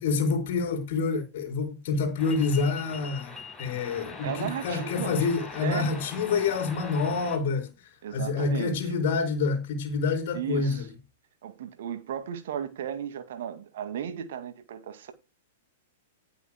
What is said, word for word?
eu se eu vou, prior, prior- eh, vou tentar priorizar é, o É a que o cara quer narrativa. fazer, a É, narrativa e as manobras, as- a exatamente. criatividade da, criatividade da coisa Isso. ali. O, o próprio storytelling já está, além de estar na interpretação,